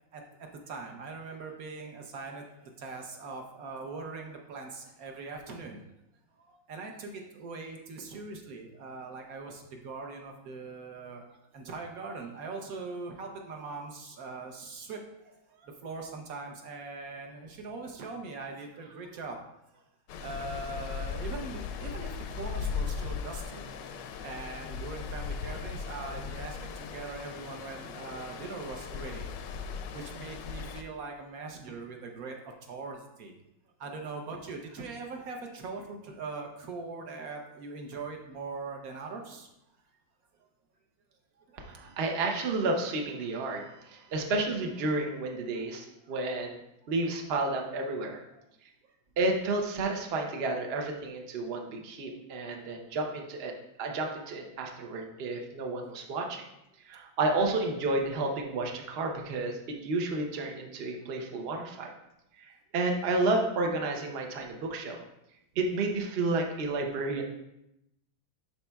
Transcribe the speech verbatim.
At, at the time, I remember being assigned the task of uh, watering the plants every afternoon. And I took it way too seriously, uh, like I was the guardian of the entire garden. I also helped my mom's uh, sweep the floor sometimes, and she'd always tell me I did a great job. Uh, even, even if the floors were still dusty. And during family gatherings, uh, he asked me to gather everyone when uh, dinner was ready, which made me feel like a messenger with a great authority. I don't know about you. Did you ever have a childhood uh, chore that you enjoyed more than others? I actually love sweeping the yard, especially during windy days when leaves piled up everywhere. It felt satisfying to gather everything into one big heap and then jump into it. I jumped into it afterward if no one was watching. I also enjoyed helping wash the car because it usually turned into a playful water fight. And I loved organizing my tiny bookshelf. It made me feel like a librarian